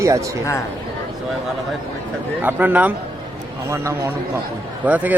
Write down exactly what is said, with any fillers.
আছে। হ্যাঁ, সবাই ভালোভাবে পরীক্ষা দিয়ে। আপনার নাম? আমার নাম অনুপ মাকুল। কোথা থেকে